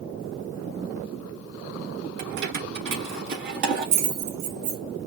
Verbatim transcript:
(no speech)